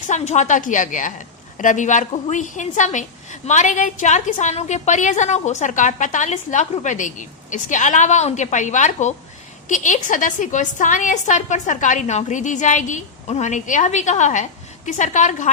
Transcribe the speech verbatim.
समझौता किया गया है। रविवार को हुई हिंसा में मारे गए चार किसानों के परिजनों को सरकार पैंतालीस लाख रुपए देगी। इसके अलावा उनके परिवार को कि एक सदस्य को स्थानीय स्तर पर सरकारी नौकरी दी जाएगी। उन्होंने यह भी कहा है कि सरकार